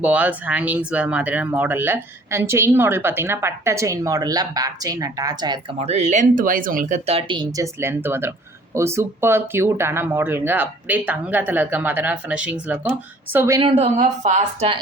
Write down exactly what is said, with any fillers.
Balls hangings வர மாதிரியான மாடலில். அண்ட் செயின் மாடல் பார்த்தீங்கன்னா பட்டை செயின் மாடலில் back chain attach ஆகிருக்க model. Length wise உங்களுக்கு தேர்ட்டி இன்ச்சஸ் லென்த் வந்துடும். ஒரு சூப்பர் க்யூட்டான மாடலுங்க. அப்படியே தங்கத்தில் இருக்க மாதிரியான ஃபினிஷிங்ஸில் இருக்கும். ஸோ வேணுன்றவங்க ஃபாஸ்ட்டாக